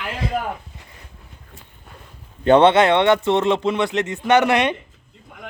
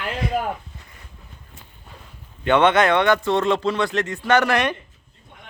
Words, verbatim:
यावा का यावा का चोर लपून बसले दिसणार नाही.